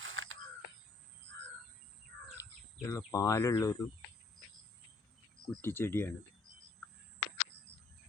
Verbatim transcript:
ഇതുള്ള പാലുള്ളൊരു കുറ്റിച്ചെടിയാണ്.